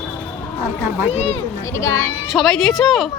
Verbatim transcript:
সবাই দিয়েছো?